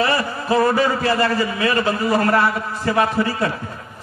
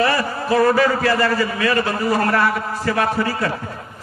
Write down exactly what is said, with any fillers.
करोड़ों रुपया दे मेयर बंधु हमरा सेवा थोड़ी करते।